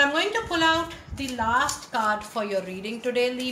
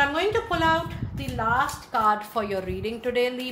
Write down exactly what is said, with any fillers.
I'm going to pull out the last card for your reading today, Libra.